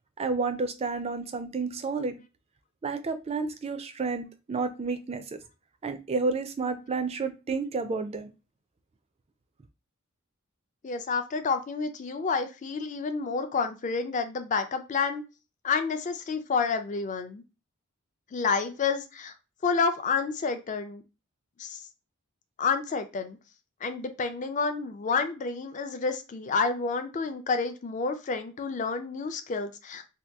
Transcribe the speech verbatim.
I want to stand on something solid. Backup plans give strength, not weaknesses, and every smart plan should think about them. Yes, after talking with you, I feel even more confident that the backup plan are necessary for everyone. Life is full of uncertain, s- uncertain, and depending on one dream is risky. I want to encourage more friends to learn new skills